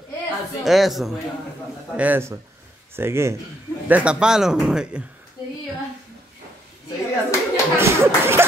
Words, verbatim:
Eso. Eso. Seguí. Destapalo. Seguí, va. Seguí así.